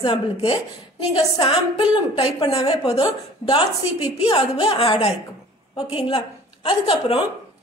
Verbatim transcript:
எக்ஸாம்பிளுக்கு நீங்க sample type பண்ணாவே போதும் டாட் சிபிபி அதுவே ஆட் ஆயிக்கும். ஓகேங்களா? அதுக்கப்புறம்